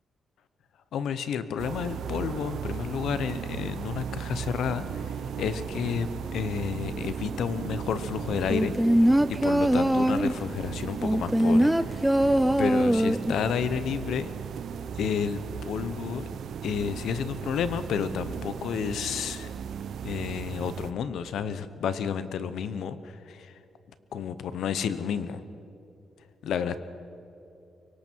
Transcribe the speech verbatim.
Hombre, sí, el problema del polvo, en primer lugar, en, en una caja cerrada, es que eh, evita un mejor flujo del aire y por lo tanto una refrigeración un poco más pobre. Pero si está al aire libre, el polvo eh, sigue siendo un problema, pero tampoco es eh, otro mundo, ¿sabes? Básicamente lo mismo, como por no decir lo mismo. La, gra-